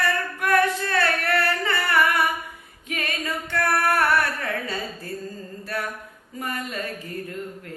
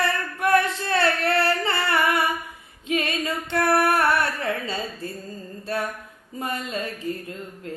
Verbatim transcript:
ಗರ್ಭಶಯನ ಏನು ಕಾರಣದಿಂದ ಮಲಗಿರುವೆ.